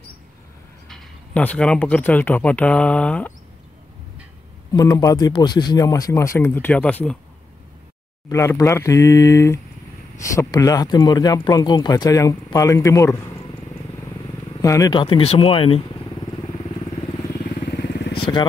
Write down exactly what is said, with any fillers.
Nah, sekarang pekerja sudah pada menempati posisinya masing-masing itu di atas itu. Belar-belar di sebelah timurnya pelengkung baja yang paling timur. Nah, ini udah tinggi semua ini. Sekarang